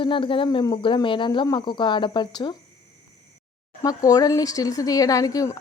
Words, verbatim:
చూస్తున్నారు కదా మేము ముగ్గురం మేడంలో మాకు ఒక ఆడపడుచు. మా కోడల్ని స్టిల్స్ తీయడానికి